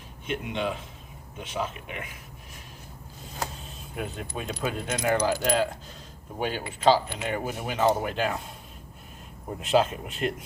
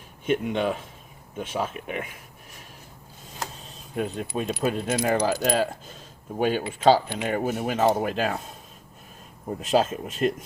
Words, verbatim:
hitting the, the socket there. Because if we'd have put it in there like that, the way it was cocked in there, it wouldn't have went all the way down where the socket was hitting.